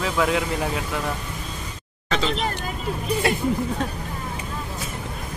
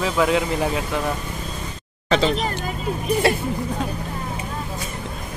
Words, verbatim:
में बर्गर मिला करता था।